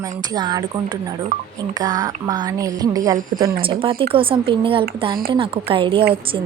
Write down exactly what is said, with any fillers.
మంచిగా ఆడుకుంటున్నాడు. ఇంకా మా అనిల్ పిండి కలుపుతున్నాడు. చపాతీ కోసం పిండి కలుపుతా అంటే నాకు ఒక ఐడియా వచ్చింది.